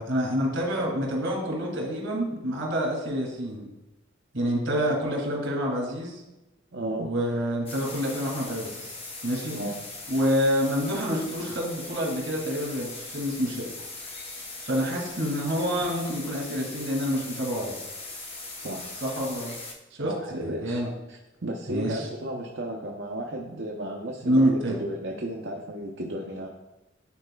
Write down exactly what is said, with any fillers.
انا انا متابع متابعهم كلهم تقريبا ما عدا اسر ياسين. يعني متابع كل افلام كريم عبد العزيز، اه. ومتابع كل افلام احمد عز. ماشي. اه. وممدوح انا ما شفتوش خد بطوله قبل كده تقريبا غير في فيلم اسمه شقه. فانا حاسس ان هو ممكن يكون اسر ياسين لان انا مش متابعه أوي. صح. صح ولا غلط؟ صح شفت؟ يا باشا. جامد. بس هي كانت ماشي. بطولة مشتركة مع واحد، مع ممثل مين مجد التاني؟ الكدواني، أكيد أنت عارف مجد الكدواني يعني.